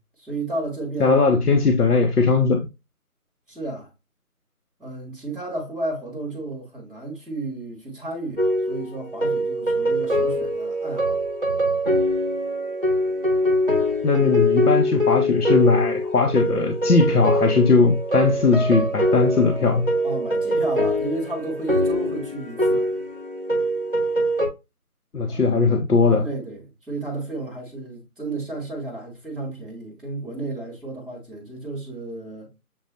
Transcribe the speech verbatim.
所以到了这边，加拿大的天气本来也非常冷。是啊，嗯，其他的户外活动就很难去去参与，所以说滑雪就成为一个首选的爱好。那么你一般去滑雪是买滑雪的季票，还是就单次去买单次的票？哦，买季票吧，因为他们都会一周会去一次。那去的还是很多的。对对，所以它的费用还是真的算算下来还是非常便宜，跟国内来说的话，简直就是